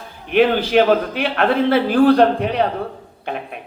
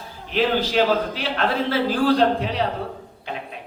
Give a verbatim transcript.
ಏನು ವಿಷಯ ಬರ್ತೈತಿ ಅದರಿಂದ ನ್ಯೂಸ್ ಅಂತ ಹೇಳಿ ಅದು ಕಲೆಕ್ಟ್ ಆಯ್ತು.